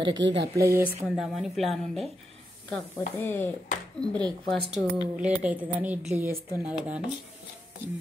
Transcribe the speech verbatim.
వరకు ఇది అప్లై చేసుకుందామని ప్లాన్ ఉండే, కాకపోతే బ్రేక్ఫాస్ట్ లేట్ అవుతుందని ఇడ్లీ చేస్తున్నా కదా అని